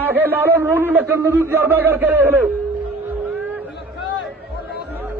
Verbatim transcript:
ਆਖੇ ਲਾ ਲਓ ਮੂੰਹ ਨਹੀਂ ਨੱਚਣ ਨੂੰ ਤਜਰਬਾ ਕਰਕੇ ਦੇਖ ਲਓ।